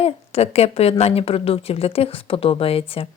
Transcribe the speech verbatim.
Таке поєднання продуктів для тих сподобається.